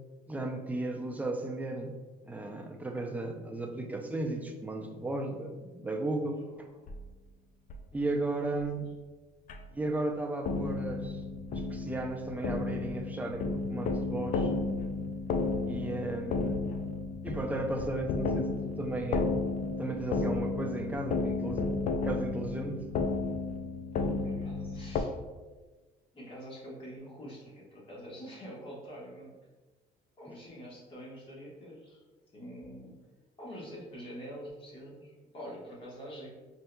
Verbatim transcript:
Já meti as luzes a acender uh, através da, das aplicações e dos comandos de voz da, da Google. E agora, e agora estava a pôr as, as persianas também a abrirem e a fecharem por comandos de voz. E, uh, e pronto, era para saber se não sei se tu também, uh, também tens assim alguma coisa em casa, em casa inteligente. Em casa acho que é um bocadinho rústica, por acaso acho que é o contrário. Mas sim, acho que também gostaria de ter. Sim, vamos dizer, para janelas, persianas. Olha, por acaso está a jeito.